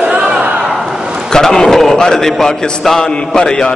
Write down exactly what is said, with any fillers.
करम हो अर्ज़ पाकिस्तान पर या